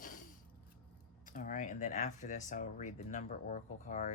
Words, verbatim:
All right, and then after this, I will read the number oracle card.